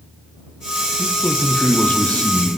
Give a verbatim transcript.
This pleasantry was received